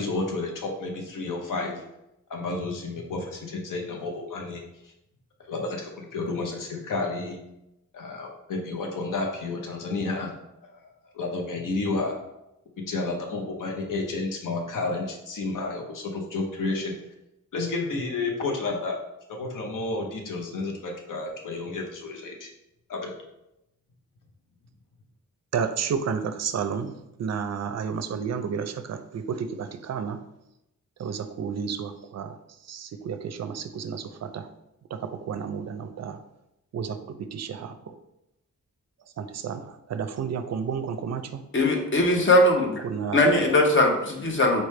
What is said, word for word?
watu wa the top maybe three au five ambazo zimekuwa facilitated zaidi na mobile money, labda katika kulipia huduma za serikali. Uh, maybe watu wangapi wa Tanzania uh, labda wameajiriwa kupitia labda mobile money agents, mawakala nchi nzima, sort of job creation. Let's get the report labda, tutakuwa tuna more details, tunaweza tuka tukaiongea vizuri zaidi. Okay. Ya, shukran kaka Salum, na hayo maswali yangu bila shaka ripoti ikipatikana itaweza kuulizwa kwa siku ya kesho ama siku zinazofuata utakapokuwa na muda na utaweza kutupitisha hapo. Asante sana. Dada fundi ya Kombongo Nkomacho. Hivi hivi Salum, kuna nani Dar Salum? Siji Salum.